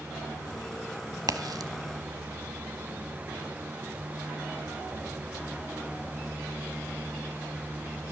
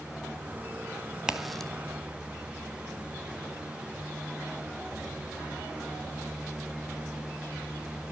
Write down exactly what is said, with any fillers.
(no speech)